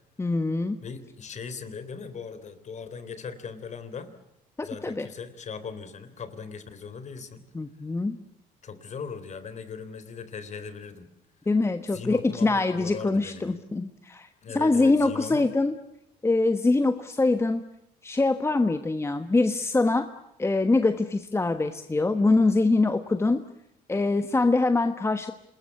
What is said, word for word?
Hmm. Ve şeysin de değil mi bu arada? Duvardan geçerken falan da Tabii zaten tabii. kimse şey yapamıyor seni. Kapıdan geçmek zorunda değilsin. Hı hı. Çok güzel olurdu ya. Ben de görünmezliği de tercih edebilirdim. Değil mi? Çok Zihin ikna okumamı edici zorlardı beni. konuştum. Sen Evet evet, zihin zihin okumak. okusaydın, e, zihin okusaydın şey yapar mıydın ya? Birisi sana e, negatif hisler besliyor. Bunun zihnini okudun. E, sen de hemen karşı